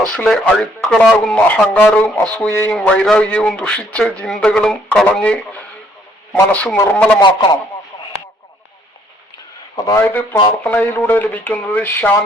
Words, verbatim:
മനസ്സിലെ അഴുക്കളാകുന്ന അഹങ്കാരവും അസൂയയും വൈരാഗ്യവും ദുഷിച്ച ചിന്തകളും കളഞ്ഞ് മനസ്സ് നിർമ്മലമാക്കണം. അതായത് പ്രാർത്ഥനയിലൂടെ ലഭിക്കുന്നത് ശാന്തി.